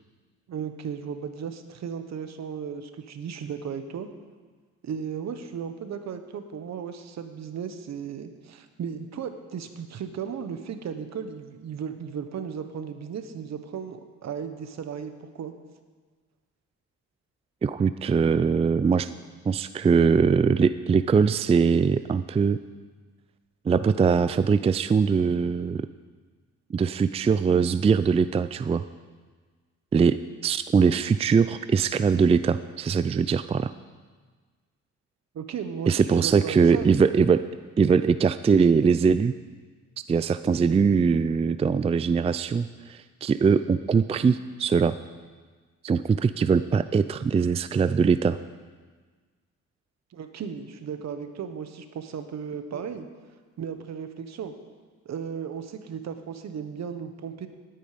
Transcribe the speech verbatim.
Ok, je vois. Bah, déjà, c'est très intéressant euh, ce que tu dis, je suis d'accord avec toi. Et euh, ouais, je suis un peu d'accord avec toi. Pour moi, ouais, c'est ça le business. C'est... Mais toi, t'expliquerais comment le fait qu'à l'école, ils, ils veulent, ils veulent pas nous apprendre le business, ils nous apprennent à être des salariés. Pourquoi? Écoute, euh, moi je pense que l'é- l'école, c'est un peu la boîte à fabrication de, de futurs euh, sbires de l'État, tu vois. Les, ce sont les futurs esclaves de l'État. C'est ça que je veux dire par là. Ok, moi Et aussi, c'est je suis pour ça d'accord avec ça, qu'ils veulent, ils mais veulent, ils veulent écarter les, les élus. Parce qu'il y a certains élus euh, dans, dans les générations qui, eux, ont compris cela. Qui ont compris qu'ils veulent pas être des esclaves de l'État. ok, je suis d'accord avec toi. Moi aussi, je pensais un peu pareil. Mais après réflexion, euh, on sait que l'État français, il aime bien nous pomper